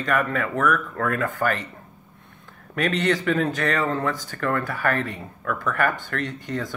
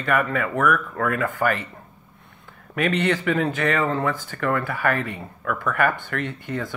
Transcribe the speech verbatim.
gotten at work or in a fight. Maybe he has been in jail and wants to go into hiding, or perhaps he, he is